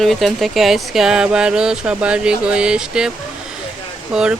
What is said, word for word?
ভিতর থেকে আজকে আবারও সবার রিকোয়েস্টে ফোর